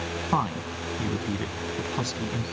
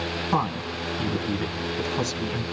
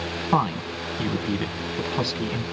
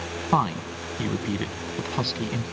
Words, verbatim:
Fine, he repeated, with husky